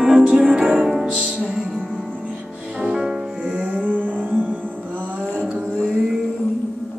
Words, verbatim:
Mountain goats sing in Berkeley.